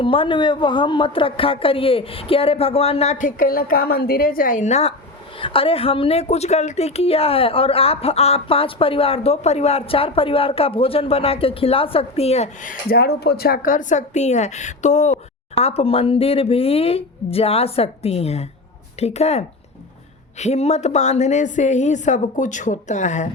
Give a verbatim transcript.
मन में वहम मत रखा करिए कि अरे भगवान ना ठीक कैला का मंदिरे जाए ना। अरे हमने कुछ गलती किया है और आप आप पांच परिवार, दो परिवार, चार परिवार का भोजन बना के खिला सकती हैं, झाड़ू पोछा कर सकती हैं, तो आप मंदिर भी जा सकती हैं। ठीक है, हिम्मत बांधने से ही सब कुछ होता है।